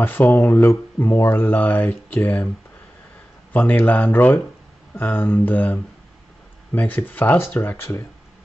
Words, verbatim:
My phone looked more like um, vanilla Android, and um, makes it faster actually.